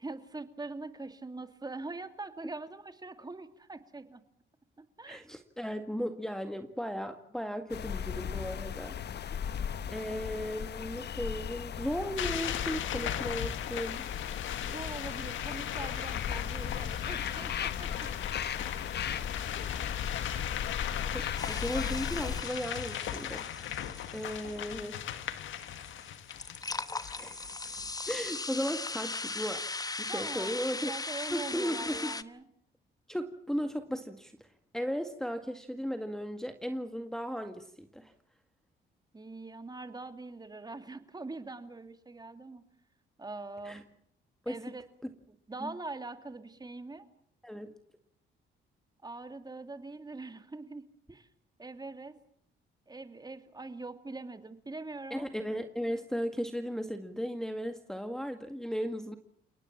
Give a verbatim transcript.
Ya, sırtlarının kaşınması hayatta akla gelmez ama aşırı komik bence ya. Evet, mu- yani baya baya kötü bir durum bu arada. Ee, ne söyleyeyim? Zor mu olsun, konuşma olsun? Zor olabilir. Komikler biraz daha zor olabilir. Çok zor değil aslında yani şimdi. Ee, o zaman saçma bir şey söyleyeyim ama çok, Biraz öyle oluyorlar yani. çok bunu çok basit düşün. Everest Dağı keşfedilmeden önce en uzun dağ hangisiydi? Yanardağ değildir herhalde. Aklıma birden böyle bir şey geldi ama. Ee, Basit. Everest dağla alakalı bir şey mi? Evet. Ağrı Dağı da değildir herhalde. Everest. Ev, ev. Ay yok bilemedim. E, Bilemiyorum. Ever- Everest Dağı keşfedilmeseydi de yine Everest Dağı vardı. Yine en uzun.